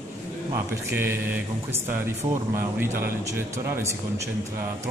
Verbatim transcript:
Ma perché con questa riforma unita alla legge elettorale si concentra troppo